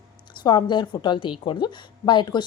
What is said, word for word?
స్వామి దగ్గర ఫోటోలు తీయకూడదు, బయటకు వచ్చి